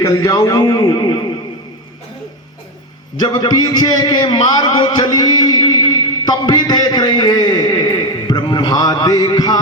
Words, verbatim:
निकल जाऊं। जब पीछे के मार्ग चली तब भी देख रही है ब्रह्मा देखा